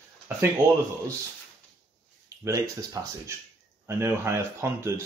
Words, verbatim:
I think all of us relate to this passage. I know how I've pondered